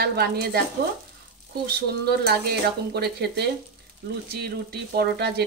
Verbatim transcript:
ডাল বানিয়ে দেখো, খুব সুন্দর লাগে এরকম করে খেতে। লুচি, রুটি, পরোটা